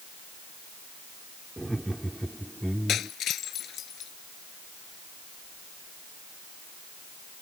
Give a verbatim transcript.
(no speech)